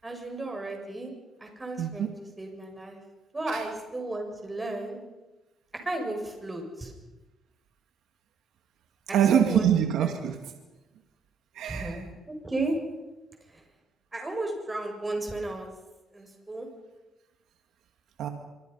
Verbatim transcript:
As you know already, I can't swim to save my life. Though I still want to learn, I can't even float. I I don't still want believe you can float. to. Okay. I almost drowned once when I was in school.